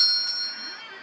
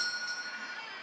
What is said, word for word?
(no speech)